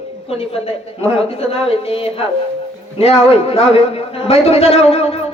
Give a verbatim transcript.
कोणी पण नाही. तिचं नाव आहे नेहा. नेहा होय नाव आहे बाई तुमचं नाव?